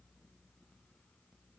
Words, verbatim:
(no speech)